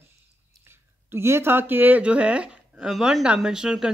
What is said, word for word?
तो ये था कि जो है वन डायमेंशनल